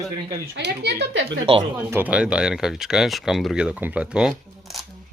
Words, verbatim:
A jak nie, to te wtedy. O, tutaj daję rękawiczkę, szukam drugie do kompletu.